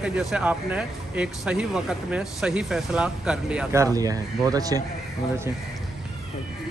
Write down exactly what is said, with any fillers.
कि जैसे आपने एक सही वक्त में सही फैसला कर लिया कर लिया है। बहुत अच्छे, बहुत अच्छे।